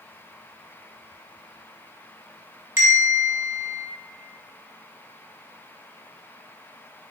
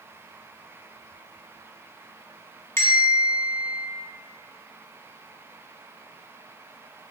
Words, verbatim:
(no speech)